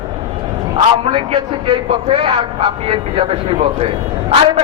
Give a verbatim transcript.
আওয়ামী লীগ গেছে যেই পথে আর বিএনপি যাবে সেই পথে। আরে